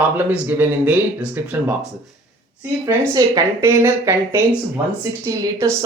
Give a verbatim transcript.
Problem is given in the description box. See friends, a container contains one hundred sixty liters